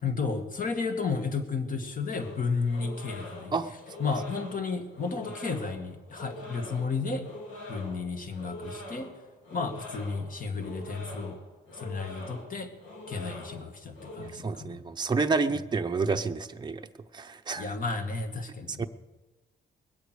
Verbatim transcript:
うんと、それで言うともう江戸君と一緒で文に経済。あ、まあ本当にもともと経済に入るつもりで文にに進学して、まあ普通に新振りで点数それなりに取って経済に進学したって感じ。そうですね。それなりにっていうのが難しいんですよね、意外と。いやまあね、確かに。そ